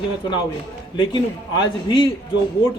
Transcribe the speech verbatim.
में चुनाव हुए, लेकिन आज भी जो वोट